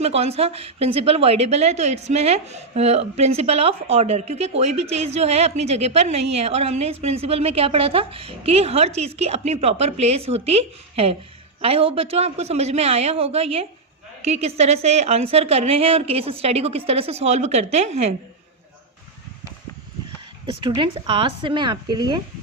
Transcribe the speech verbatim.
में कौन सा प्रिंसिपल वॉइडेबल है, तो इसमें है प्रिंसिपल ऑफ ऑर्डर, क्योंकि कोई भी चीज़ जो है अपनी जगह पर नहीं है। और हमने इस प्रिंसिपल में क्या पढ़ा था कि हर चीज़ की अपनी प्रॉपर प्लेस होती है। आई होप बच्चों आपको समझ में आया होगा ये कि किस तरह से आंसर कर रहे हैं और केस स्टडी को किस तरह से सॉल्व करते हैं। स्टूडेंट्स आज से मैं आपके लिए